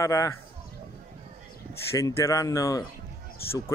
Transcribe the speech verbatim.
Scenderanno su